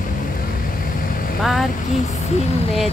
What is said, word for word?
Marquisimeto.